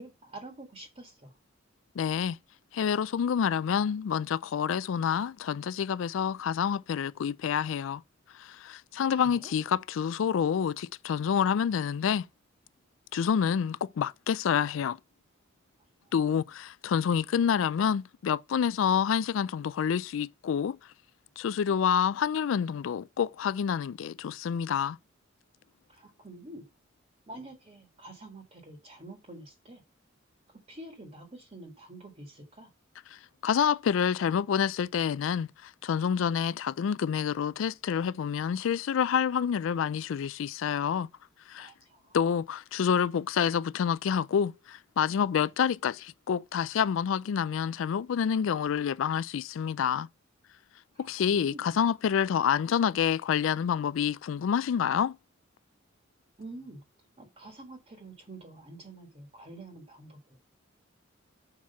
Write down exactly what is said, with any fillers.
알아보고 싶었어. 네, 해외로 송금하려면 먼저 거래소나 전자지갑에서 가상화폐를 구입해야 해요. 상대방의 그래? 지갑 주소로 직접 전송을 하면 되는데, 주소는 꼭 맞게 써야 해요. 또 전송이 끝나려면 몇 분에서 한 시간 정도 걸릴 수 있고, 수수료와 환율 변동도 꼭 확인하는 게 좋습니다. 그렇군. 만약에 가상화폐를 잘못 보냈을 때 그 피해를 막을 수 있는 방법이 있을까? 가상화폐를 잘못 보냈을 때에는 전송 전에 작은 금액으로 테스트를 해보면 실수를 할 확률을 많이 줄일 수 있어요. 맞아. 또 주소를 복사해서 붙여넣기 하고 마지막 몇 자리까지 꼭 다시 한번 확인하면 잘못 보내는 경우를 예방할 수 있습니다. 혹시 그렇군. 가상화폐를 더 안전하게 관리하는 방법이 궁금하신가요? 음, 어, 가상화폐를 좀 더 안전하게 관리하는 방법을